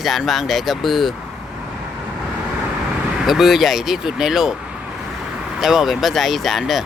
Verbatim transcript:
อีสานวางแดกระบือกระบือใหญ่ที่สุดในโลกแต่ว่าเป็นภาษาอีสานเด้อ